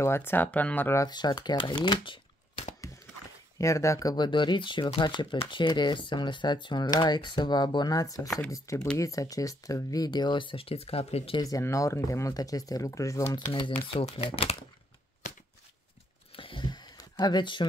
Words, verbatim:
WhatsApp la numărul afișat chiar aici. Iar dacă vă doriți și vă face plăcere să-mi lăsați un like, să vă abonați sau să distribuiți acest video, să știți că apreciez enorm de mult aceste lucruri și vă mulțumesc din suflet. Aveți și un